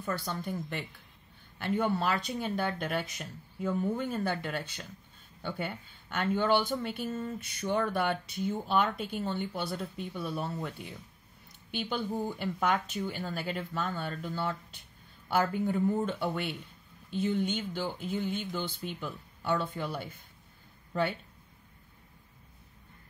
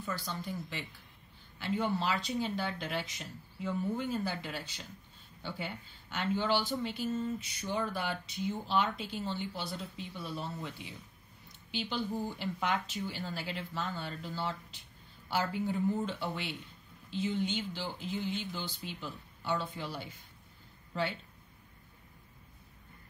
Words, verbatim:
for something big, and you are marching in that direction. You're moving in that direction. Okay, and you're also making sure that you are taking only positive people along with you. People who impact you in a negative manner do not are being removed away. You leave the you leave those people out of your life, right?